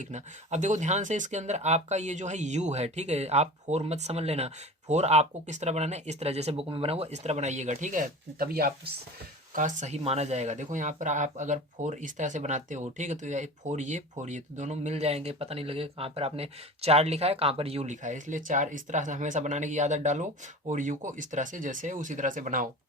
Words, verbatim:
लिखना। अब देखो ध्यान से, इसके अंदर आपका ये जो है यू है, ठीक है, आप फोर मत समझ लेना। फोर आपको किस तरह बनाना है, इस तरह, जैसे बुक में बना हुआ इस तरह बनाइएगा, ठीक है, तभी आप का सही माना जाएगा। देखो यहाँ पर आप अगर फोर इस तरह से बनाते हो, ठीक है, तो ये फोर ये फोर ये तो दोनों मिल जाएंगे, पता नहीं लगेगा कहाँ पर आपने चार लिखा है कहाँ पर यू लिखा है। इसलिए चार इस तरह से हमेशा बनाने की आदत डालो और यू को इस तरह से जैसे उसी तरह से बनाओ।